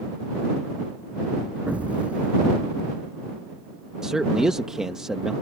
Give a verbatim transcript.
Certainly is a can, said Mel.